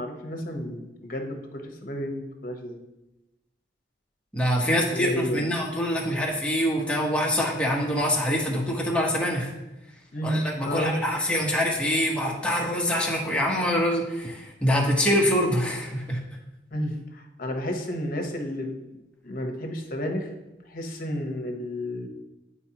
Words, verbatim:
عارف الناس اللي بجد ما بتاكلش السبانخ دي ما بتاكلهاش ازاي؟ ده في ناس بتقرف منها وتقول لك مش عارف ايه وبتاع. واحد صاحبي عنده نقص حديد فالدكتور كاتب له على سبانخ. يقول لك باكلها اه. بالعافيه ومش عارف ايه، بحطها على الرز عشان اكل. يا عم الرز ده هتتشرب شوربه. انا بحس ان الناس اللي ما بتحبش السبانخ، بحس ان